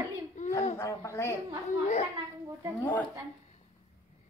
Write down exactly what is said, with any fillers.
Kan kalau Pak Le. Mas mau kan aku bodoh.